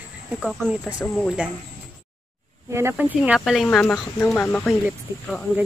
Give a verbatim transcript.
nagko-commute tas umuulan. Yan, napansin nga pala yung mama ko, ng mama ko yung lipstick ko. Ang